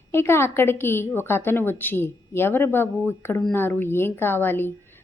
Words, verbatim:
ఇక అక్కడికి ఒక అతను వచ్చి, ఎవరు బాబు ఇక్కడున్నారు, ఏం కావాలి